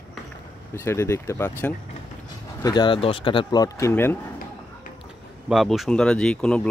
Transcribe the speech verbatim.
ওই সাইডে দেখতে পাচ্ছেন। তো যারা দশ কাঠার প্লট কিনবেন বা বসুন্ধরা যে কোনো